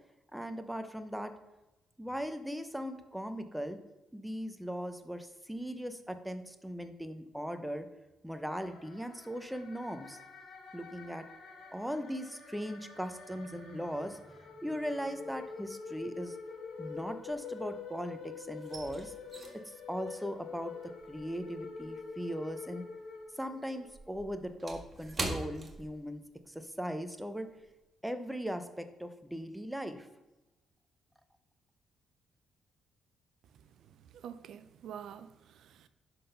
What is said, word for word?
And apart from that, while they sound comical, these laws were serious attempts to maintain order, morality, and social norms. Looking at all these strange customs and laws, you realize that history is not just about politics and wars, it's also about the creativity, fears, and sometimes over the top control humans exercised over every aspect of daily life. Okay, wow.